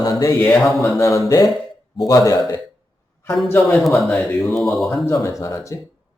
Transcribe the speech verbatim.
만나는데 얘하고 만나는데 뭐가 돼야 돼? 한 점에서 만나야 돼. 요 놈하고 한 점에서, 알았지?